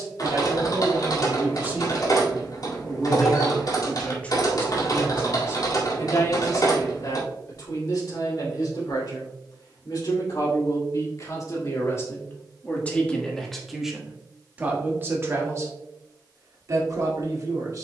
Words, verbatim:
And I anticipate that between this time and his departure, Mister Micawber will be constantly arrested or taken in execution. Trotwood, said Travis, that property of yours,